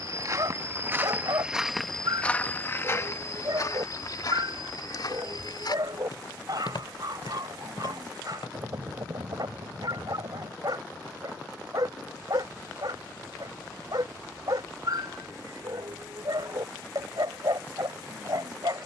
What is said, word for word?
(no speech)